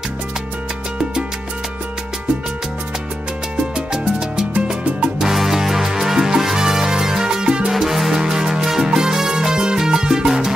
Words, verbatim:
(no speech)